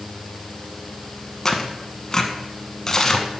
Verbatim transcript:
(no speech)